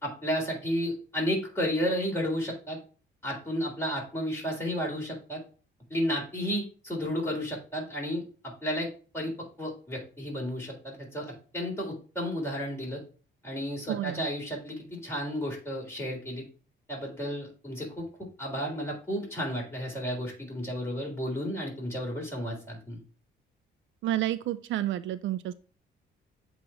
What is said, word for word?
आपल्यासाठी अनेक करिअरही घडवू शकतात. आतून आपला आत्मविश्वासही वाढवू शकतात. आपली नातीही सुदृढ करू शकतात आणि आपल्याला एक परिपक्व व्यक्तीही बनवू शकतात. ह्याचं अत्यंत उत्तम उदाहरण दिलंत आणि हो स्वतःच्या ना. आयुष्यातली किती छान गोष्ट शेअर केलीत. त्याबद्दल तुमचे खूप खूप आभार. मला खूप छान वाटलं ह्या सगळ्या गोष्टी तुमच्याबरोबर बोलून आणि तुमच्याबरोबर संवाद साधून. मलाही खूप छान वाटलं तुमच्या